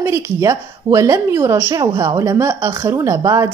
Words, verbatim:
الأمريكية، ولم يراجعها علماء آخرون بعد